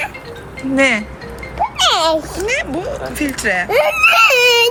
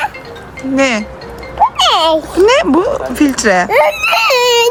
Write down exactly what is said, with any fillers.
Ne? Ne bu filtre?